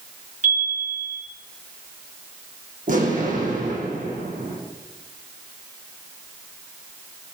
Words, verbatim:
(no speech)